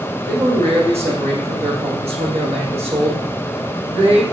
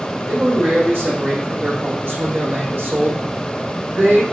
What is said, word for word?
They will rarely separate from their homes when their land is sold. They